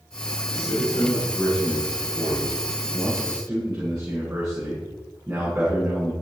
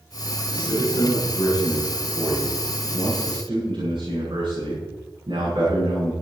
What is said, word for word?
Citizen of Britain forty. Once a student in this university, now better known